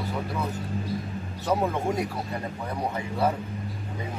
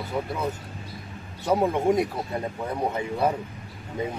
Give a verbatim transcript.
Nosotros somos los únicos que le podemos ayudar.